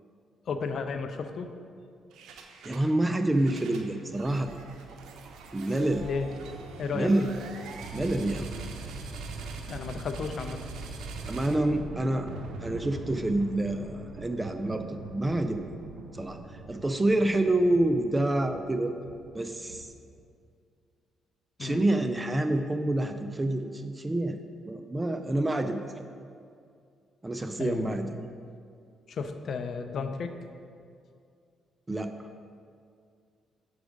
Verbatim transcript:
اوبنهايمر شفته؟ يا مان ما عجبني الفيلم ده صراحة. ملل. ايه؟ ايه رأيك؟ ملل ملل يا مان. انا ما دخلتوش عامة. أما أنا أنا أنا شفته في عندي على اللابتوب ما عجبني صراحة. التصوير حلو بتاع كده بس شنو يعني حيعمل قنبلة حتنفجر شنو يعني ما أنا ما عجبني صراحة. أنا شخصيا ما عجبني. شفت دونتريك؟ لا